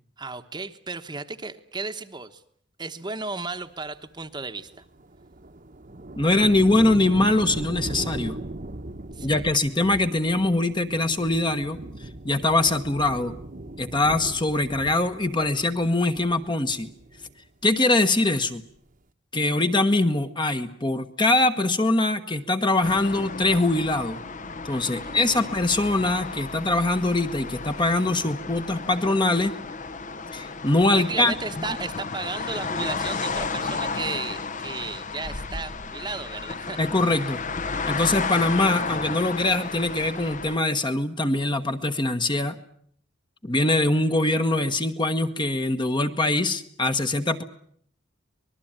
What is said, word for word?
Ah, ok, pero fíjate que, ¿qué decís vos? ¿Es bueno o malo para tu punto de vista? No era ni bueno ni malo, sino necesario, ya que el sistema que teníamos ahorita, que era solidario, ya estaba saturado, estaba sobrecargado y parecía como un esquema Ponzi. ¿Qué quiere decir eso? Que ahorita mismo hay por cada persona que está trabajando tres jubilados. Entonces, esa persona que está trabajando ahorita y que está pagando sus cuotas patronales no alcanza. Prácticamente está, está pagando la jubilación de otra persona que, que ya está jubilado, ¿verdad? Es correcto. Entonces, Panamá, aunque no lo creas, tiene que ver con un tema de salud también, la parte financiera. Viene de un gobierno de cinco años que endeudó al país al sesenta por ciento.